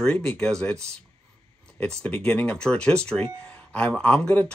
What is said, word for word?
because it's it's the beginning of church history. I'm, I'm going to